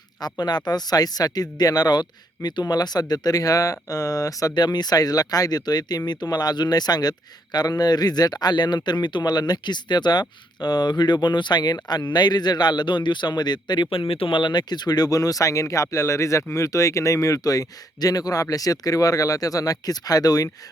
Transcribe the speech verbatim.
आपण आता साईजसाठी देणार आहोत. मी तुम्हाला सध्या तरी ह्या सध्या मी साईजला काय देतो आहे ते मी तुम्हाला अजून नाही सांगत, कारण रिझल्ट आल्यानंतर मी तुम्हाला नक्कीच त्याचा व्हिडिओ बनवून सांगेन. आणि नाही रिझल्ट आला दोन दिवसामध्ये तरी पण मी तुम्हाला नक्कीच व्हिडिओ बनवून सांगेन की आपल्याला रिझल्ट मिळतो आहे की नाही मिळतो आहे, जेणेकरून आपल्या शेतकरी वर्गाला त्याचा नक्कीच फायदा होईल.